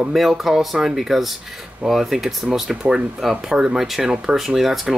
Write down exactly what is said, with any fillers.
a male call sign because, well, I think it's the most important uh, part of my channel personally. That's going to